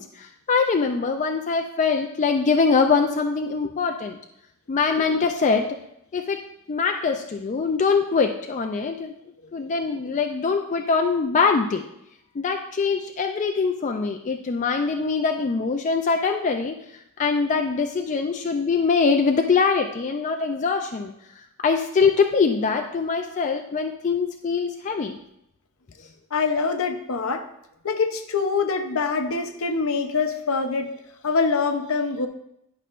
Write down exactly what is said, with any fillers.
I remember once I felt like giving up on something important. My mentor said, if it matters to you, don't quit on it. Then, like, don't quit on bad day. That changed everything for me. It reminded me that emotions are temporary and that decisions should be made with the clarity and not exhaustion. I still repeat that to myself when things feels heavy. I love that part. Like it's true that bad days can make us forget our long term goals.